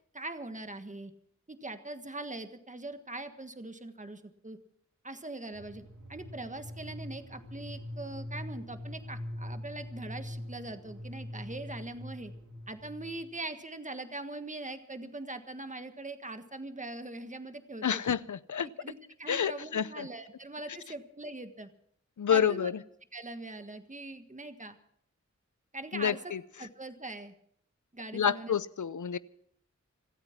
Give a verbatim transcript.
काय होणार आहे? ठीक आहे, आता झालंय, तर त्याच्यावर काय आपण सोल्युशन काढू शकतो? असं हे करायला पाहिजे. आणि प्रवास केल्याने ना, एक आपली एक अ, काय म्हणतो आपण एक आ आपल्याला एक धडा शिकला जातो, की नाही का, हे झाल्यामुळे हे. आता मी ते ॲक्सिडेंट झाला त्यामुळे मी ना, एक कधी पण जाताना माझ्याकडे एक आरसा मी बॅ ह्याच्यामध्ये ठेवते, की कधीतरी काही प्रॉब्लेम झाला, तर मला ते सेफ्टीला येतं. त्यातून मला बरोबर. शिकायला मिळालं, की नाही का, कारण की आरसा खूप नक्कीच. महत्वाचा आहे गाडी लागतोच तो चालवण्यासाठी. म्हणजे